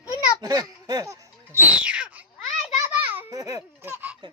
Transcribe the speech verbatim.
Ay, sabar.